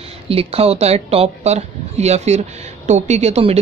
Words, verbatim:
लिखा होता है टॉप पर, या फिर टोपी के तो मिडिल